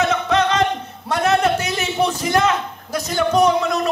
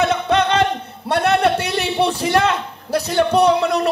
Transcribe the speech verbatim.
palakpakan, mananatili po sila na sila po ang manunungkulan.